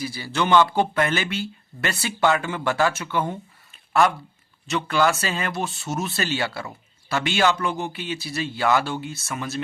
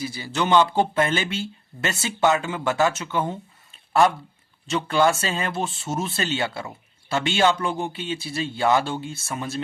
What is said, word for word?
चीजें जो मैं आपको पहले भी बेसिक पार्ट में बता चुका हूं, आप जो क्लासें हैं वो शुरू से लिया करो, तभी आप लोगों की ये चीजें याद होगी, समझ में